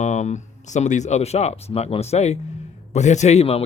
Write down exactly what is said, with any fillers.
um, some of these other shops. I'm not going to say, but they'll tell you, Mama